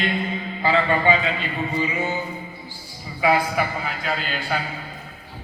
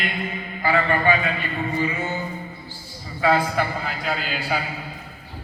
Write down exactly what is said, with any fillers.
para bapak dan ibu guru serta staf pengajar Yayasan